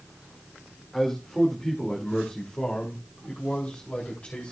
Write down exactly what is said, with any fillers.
As for the people at Mercy Farm, it was like a taste